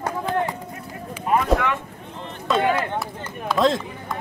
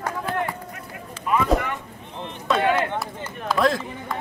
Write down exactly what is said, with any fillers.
भाई